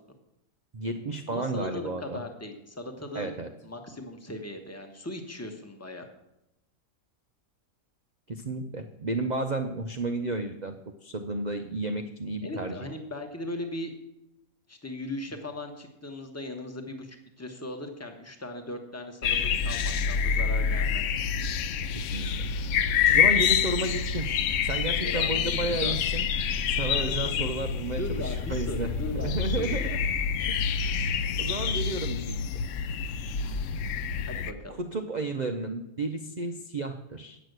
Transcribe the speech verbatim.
yetmiş Ama falan salatalık galiba da. kadar değil. Evet, Salatalığın evet. maksimum seviyede yani. Su içiyorsun baya. Kesinlikle. Benim bazen hoşuma gidiyor o yüzden. Çok susadığımda yemek için iyi bir Evet tercih. hani belki de böyle bir işte yürüyüşe falan çıktığınızda yanınıza bir buçuk litre su alırken üç tane dört tane salatalık almaktan da zarar gelmez. Kesinlikle. O zaman yeni soruma geçtim. Sen gerçekten bu oyunda bayağı iyisin. Sana özel sorular bulmaya Dur daha bir çalışmayız da. soru, dur daha bir soru. O zaman veriyorum. Hadi bakalım. Kutup ayılarının derisi siyahtır.